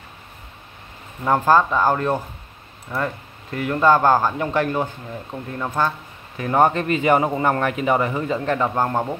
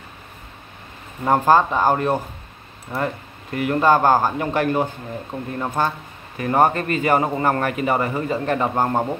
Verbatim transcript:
Nam Phát Audio. Đấy, thì chúng ta vào hẳn trong kênh luôn, công ty Nam Phát. Thì nó cái video nó cũng nằm ngay trên đầu này, hướng dẫn cài đặt vàng Mã Book